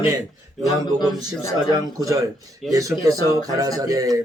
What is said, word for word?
아멘. 요한복음 십사 장 구 절 예수께서 가라사대